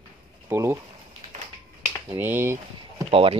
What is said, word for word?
sepuluh ini powernya